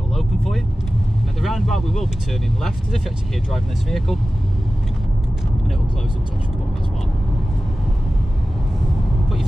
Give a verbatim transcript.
All open for you. At the roundabout we will be turning left as if you're actually here driving this vehicle, and it will close and touch the button as well.